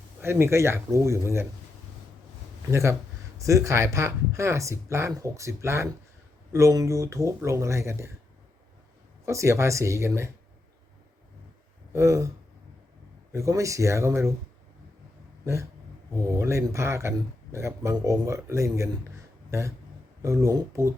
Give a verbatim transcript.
แอดมินก็อยากรู้อยู่เหมือนกันนะครับซื้อขายพระห้าสิบล้านหกสิบล้านลง YouTube ลงอะไรกันเนี่ยเขาเสียภาษีกันไหมเออหรือก็ไม่เสียก็ไม่รู้นะโอ้เล่นผ้ากันนะครับบางองค์ก็เล่นกันนะหลวงปู่